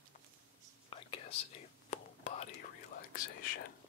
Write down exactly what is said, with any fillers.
I guess a full body relaxation